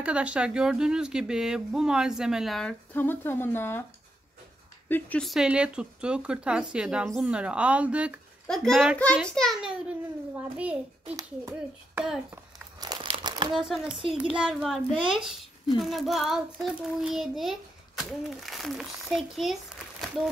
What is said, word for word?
Arkadaşlar gördüğünüz gibi bu malzemeler tamı tamına üç yüz TL tuttu. Kırtasiyeden bunları aldık. Bakalım Mert'e... kaç tane ürünümüz var? bir, iki, üç, dört. Ondan sonra silgiler var. beş. Sonra bu altı, bu yedi, sekiz, dokuz.